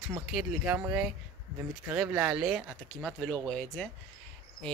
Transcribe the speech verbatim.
מתמקד לגמרי ומתקרב לעלה, אתה כמעט ולא רואה את זה.